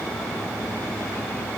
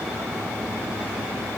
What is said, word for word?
(no speech)